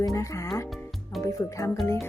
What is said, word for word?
ด้วยนะคะลองไปฝึกทำกันเลย